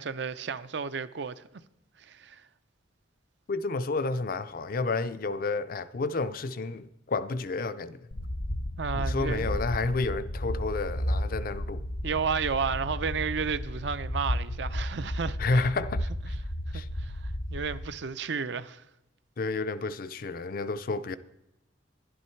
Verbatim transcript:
纯的享受这个过程。会这么说的倒是蛮好，要不然有的，哎，不过这种事情管不绝啊，感觉你啊，对，说没有，但还是会有人偷偷的然后在那录。有啊有啊，然后被那个乐队主唱给骂了一下，有点不识趣了。对，有点不识趣了，人家都说不要。